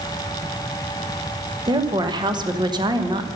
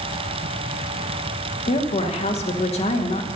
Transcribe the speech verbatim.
Therefore, a house with which I am not